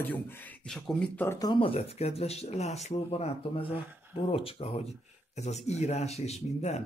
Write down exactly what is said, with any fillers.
És akkor mit tartalmaz ez, kedves László barátom, ez a borocska, hogy ez az írás és minden?